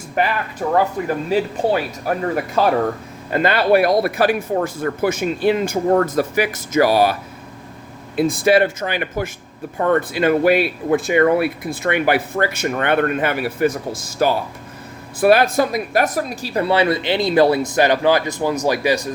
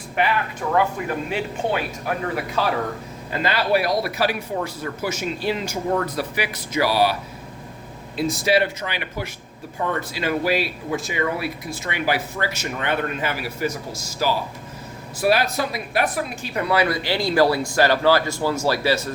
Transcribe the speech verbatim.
back to roughly the midpoint under the cutter, and that way all the cutting forces are pushing in towards the fixed jaw instead of trying to push the parts in a way which they are only constrained by friction rather than having a physical stop. So that's something that's something to keep in mind with any milling setup, not just ones like this.